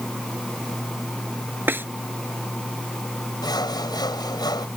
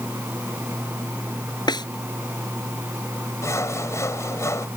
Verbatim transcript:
(no speech)